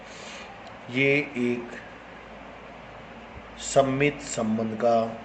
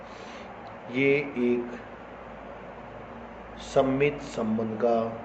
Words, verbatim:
ये एक सम्मित संबंध का